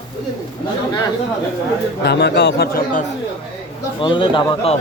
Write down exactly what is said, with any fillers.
ধামাকা অফার চলতেছে, অনলি ধামাকা।